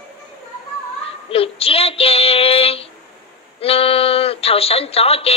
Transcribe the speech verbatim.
lụt chia chê nư thầu sân gió chê